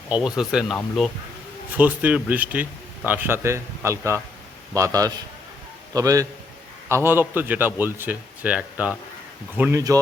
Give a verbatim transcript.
অবশেষে নামলো স্বস্তির বৃষ্টি, তার সাথে হালকা বাতাস। তবে আবহাওয়া দপ্তর যেটা বলছে যে একটা ঘূর্ণিঝড়